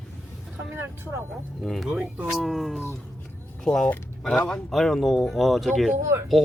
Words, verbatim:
터미널 투라고? 응. Going to 플라워. Palawan? 아, 아니요, no, 어, 저기. 보홀.